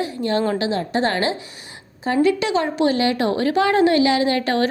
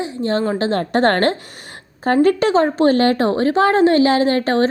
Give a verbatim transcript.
ഞാൻ കൊണ്ട് നട്ടതാണ്. കണ്ടിട്ട് കുഴപ്പമില്ല കേട്ടോ, ഒരുപാടൊന്നും ഇല്ലായിരുന്നു കേട്ടോ. ഒരു